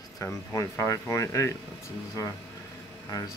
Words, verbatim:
ten point five point eight. That's as uh, high as